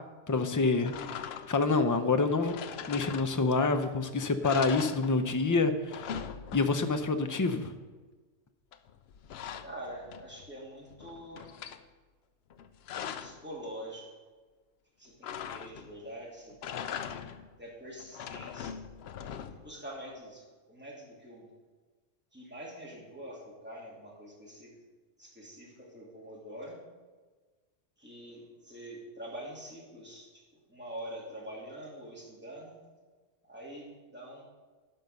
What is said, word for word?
Pra você falar, não, agora eu não vou mexer no celular, vou conseguir separar isso do meu dia e eu vou ser mais produtivo? Cara, acho que é muito psicológico. Você tem que ter de verdade, você tem que ter persistência, buscar métodos. O método que, eu, que mais me ajudou a focar em alguma coisa específica foi o Pomodoro, que você trabalha em ciclos, tipo, uma hora trabalhando ou estudando, aí dá